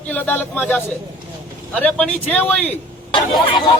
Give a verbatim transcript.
વકીલ અદાલતમાં જશે. અરે પણ ઈ જે હોય